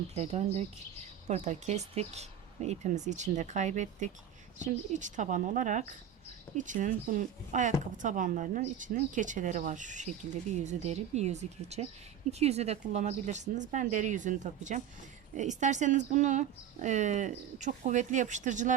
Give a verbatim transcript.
komple döndük. Burada kestik ve ipimizi içinde kaybettik. Şimdi iç taban olarak içinin, bunun ayakkabı tabanlarının içinin keçeleri var. Şu şekilde bir yüzü deri, bir yüzü keçe. İki yüzü de kullanabilirsiniz. Ben deri yüzünü takacağım. E, isterseniz bunu e, çok kuvvetli yapıştırıcılar